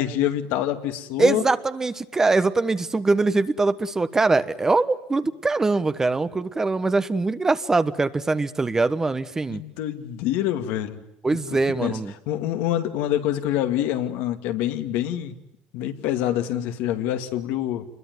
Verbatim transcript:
energia vital da pessoa. Exatamente, cara, exatamente, sugando a energia vital da pessoa. Cara, é uma loucura do caramba, cara, é uma loucura do caramba, mas eu acho muito engraçado, cara, pensar nisso, tá ligado, mano? Que Enfim. doideira, velho. Pois é, Mas, mano. um- um- Uma, uma das coisas que eu já vi, é um, um que é bem, bem, bem pesada, assim, não sei se você já viu, é sobre o,